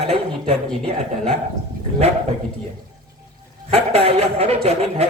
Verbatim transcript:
alaihi dan ini adalah gelap bagi dia. Hatta yakhruja minha